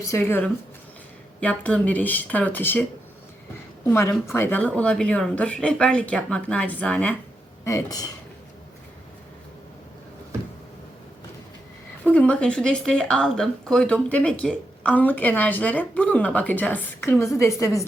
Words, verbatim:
söylüyorum. Yaptığım bir iş, tarot işi. Umarım faydalı olabiliyorumdur. Rehberlik yapmak nacizane. Evet. Bugün bakın şu desteği aldım, koydum. Demek ki anlık enerjilere bununla bakacağız. Kırmızı destemizle.